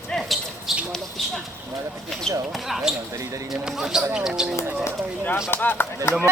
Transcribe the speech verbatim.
Malapit na. Malapit na sila, oh. Ayan, dali-dali na lang sa kanila. Dali na.